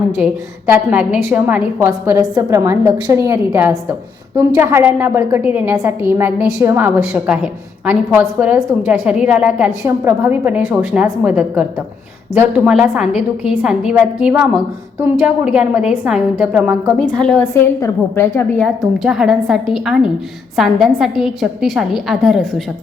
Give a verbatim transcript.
म्हणजे त्यात मॅग्नेशियम आणि फॉस्फरसचं प्रमाण लक्षणीयरित्या असतं। तुमच्या हाडांना बळकटी देण्यासाठी मॅग्नेशियम आवश्यक आहे आणि फॉस्फरस तुमच्या शरीराला कॅल्शियम प्रभावीपणे शोषण्यास मदत करतं। जर तुम्हाला सांधेदुखी, सांधिवात किंवा मग तुमच्या गुडघ्यांमध्ये स्नायूंचं प्रमाण कमी झालं असेल तर भोपळ्याच्या बिया तुमच्या हाडांसाठी आणि सांध्यांसाठी एक शक्तिशाली आधार असू शकतात।